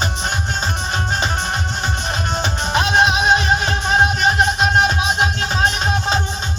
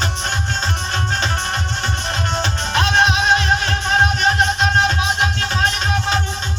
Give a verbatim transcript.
(no speech)